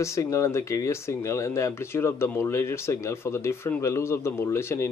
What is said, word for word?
signal and the carrier signal and the amplitude of the modulated signal for the different values of the modulation in